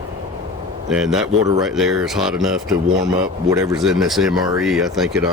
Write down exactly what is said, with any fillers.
And that water right there is hot enough to warm up whatever's in this M R E. I think it